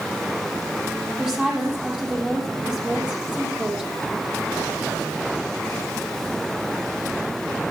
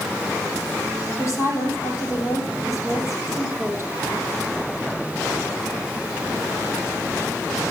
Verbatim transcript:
The silence after the word of his words echoed.